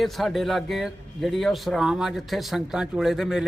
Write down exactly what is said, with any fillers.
ਸਾਡੇ ਲਾਗੇ ਜਿਹੜੀ ਆ ਸਰਾਮ ਆ, ਜਿੱਥੇ ਸੰਗਤਾਂ ਚੋਲੇ ਦੇ ਮੇਲੇ